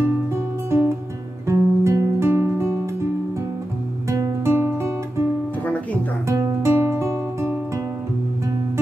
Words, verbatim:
Toca la quinta.